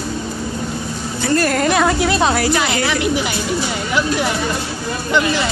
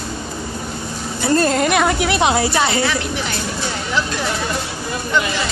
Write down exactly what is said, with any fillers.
เหนื่อยเนี่ยเมื่อกี้ไม่ถอนหายใจไม่เหนื่อยไม่เหนื่อยเริ่มเหนื่อยเริ่มเหนื่อย